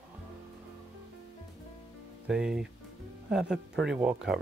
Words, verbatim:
they, uh, they're pretty well covered.